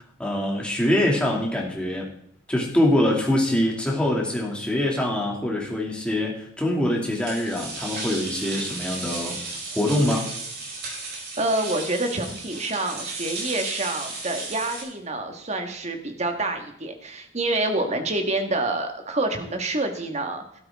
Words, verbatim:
呃，学业上你感觉就是度过了初期之后的这种学业上啊，或者说一些中国的节假日啊，他们会有一些什么样的活动吗？呃，我觉得整体上学业上的压力呢，算是比较大一点，因为我们这边的课程的设计呢。